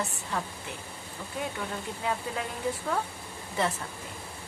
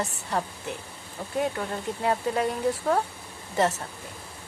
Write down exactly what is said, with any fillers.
दस हफ्ते। Okay, total कितने हफ्ते लगेंगे उसको? दस हफ्ते।